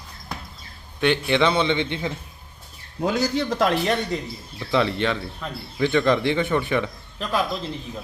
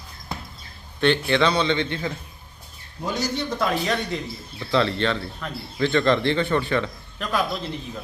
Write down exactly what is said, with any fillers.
ਤੇ ਇਹਦਾ ਮੁੱਲ ਵੀਰ ਜੀ ਫਿਰ ਮੁੱਲ ਵੀਰ ਜੀ ਬਤਾਲੀ ਹਜ਼ਾਰ ਦੀ ਦੇ ਦਈਏ। ਬਤਾਲੀ ਹਜ਼ਾਰ ਦੀ ਹਾਂਜੀ। ਵਿੱਚੋਂ ਕਰ ਦਈਏ ਕੋਈ ਛੋਟ ਛਾੜ? ਚੋ ਕਰ ਦੋ ਜਿੰਨੀ ਕੀ ਗੱਲ।